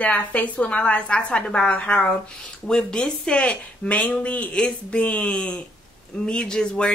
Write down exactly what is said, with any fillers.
that I faced with my life. I talked about how with this set, mainly it's been me just working